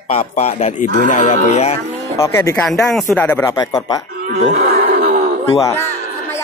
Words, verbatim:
Papa dan ibunya ya Bu ya. Oke, di kandang sudah ada berapa ekor Pak, Ibu? Dua.